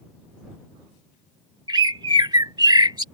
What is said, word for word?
(no speech)